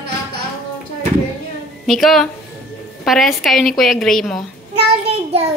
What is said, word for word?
Nico, parehas kayo ni Kuya Gray mo.